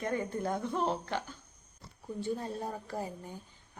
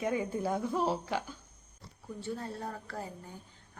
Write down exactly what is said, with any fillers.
എനിക്കറിയത്തില്ല, അത് നോക്കാം. കുഞ്ചു നല്ല ഉറക്കമായിരുന്നേ.